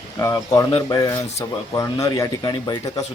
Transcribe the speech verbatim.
corner बै corner या ठिकाणी बैठका